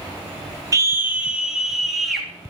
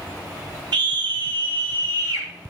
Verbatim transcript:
(no speech)